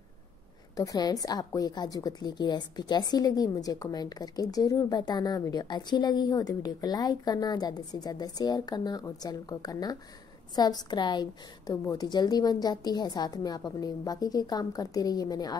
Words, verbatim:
तो फ्रेंड्स, आपको ये काजू कतली की रेसिपी कैसी लगी मुझे कमेंट करके ज़रूर बताना। वीडियो अच्छी लगी हो तो वीडियो को लाइक करना, ज़्यादा से ज़्यादा शेयर करना और चैनल को करना सब्सक्राइब। तो बहुत ही जल्दी बन जाती है, साथ में आप अपने बाकी के काम करते रहिए। मैंने